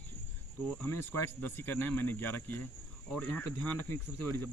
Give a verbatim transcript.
तो हमें स्क्वाट्स दस ही करना है, मैंने ग्यारह किए। और यहाँ पे ध्यान रखने की सबसे बड़ी